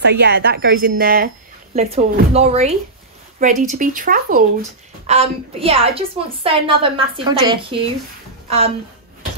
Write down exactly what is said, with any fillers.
So yeah, that goes in their little lorry, ready to be travelled. Um, but yeah, I just want to say another massive oh, thank dear. you um,